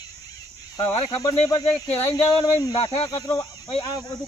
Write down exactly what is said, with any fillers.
સવારે ખબર નહીં પડતી ખેરાઈને જવાનું ભાઈ નાખ્યા કચરો ભાઈ આ બધું